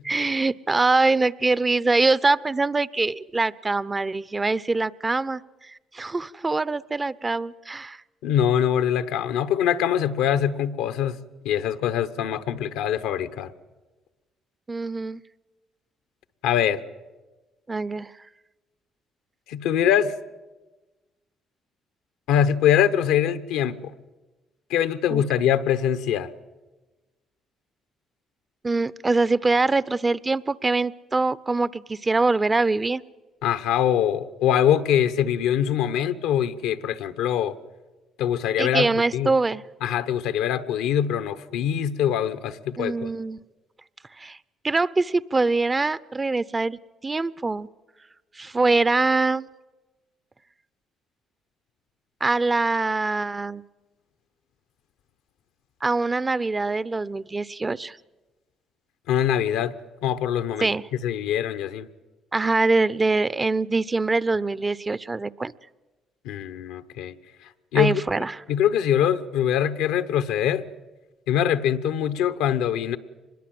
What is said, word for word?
Ay, no, qué risa. Yo estaba pensando de que la cama, dije, va a decir la cama. No, guardaste la cama. No, no borde la cama. No, porque una cama se puede hacer con cosas y esas cosas son más complicadas de fabricar. Ujú. A ver, Ok. si tuvieras, o sea, si pudieras retroceder el tiempo, ¿qué evento te gustaría presenciar? Mm, o sea, si pudiera retroceder el tiempo, ¿qué evento como que quisiera volver a vivir? Ajá, o, o algo que se vivió en su momento y que, por ejemplo, te gustaría Y haber que yo no acudido. estuve. Ajá, te gustaría haber acudido, pero no fuiste o algo, así tipo de cosas. Mm, creo que si pudiera regresar el tiempo, fuera a la, a una Navidad del dos mil dieciocho. Una Navidad, como por los momentos Sí, que se vivieron y así. ajá, de, de- en diciembre del dos mil dieciocho, haz de cuenta. Mm, ok. Yo Ahí creo que, fuera. yo creo que si yo lo tuviera que retroceder, yo me arrepiento mucho cuando vino.